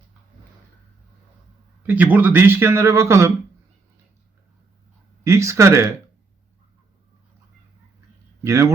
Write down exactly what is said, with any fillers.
Peki burada değişkenlere bakalım. X kare. Yine burada